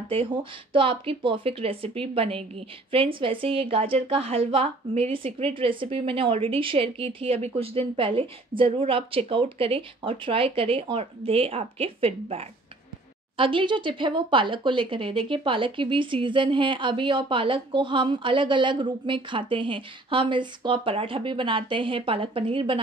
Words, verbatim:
हो तो आपकी परफेक्ट रेसिपी बनेगी। फ्रेंड्स, वैसे ये गाजर का हलवा मेरी सीक्रेट रेसिपी मैंने ऑलरेडी शेयर की थी अभी कुछ दिन पहले, ज़रूर आप चेकआउट करें और ट्राई करें और दे आपके फीडबैक। अगली जो टिप है वो पालक को लेकर है। देखिए, पालक की भी सीज़न है अभी और पालक को हम अलग अलग रूप में खाते हैं। हम इसका पराठा भी बनाते हैं, पालक पनीर बना